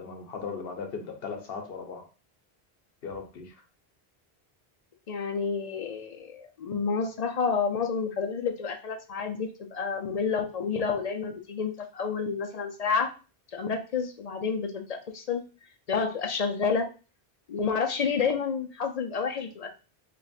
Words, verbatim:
المحاضرة اللي بعدها تبدأ بثلاث ساعات ورا بعض. يا ربي. يعني ما الصراحة معظم المحاضرات اللي بتبقى ثلاث ساعات دي بتبقى مملة وطويلة، ودايما بتيجي انت في أول مثلا ساعة بتبقى مركز وبعدين بتبدأ تفصل، دماغك بتبقى شغالة، ومعرفش ليه دايما حظي بيبقى وحش، بتبقى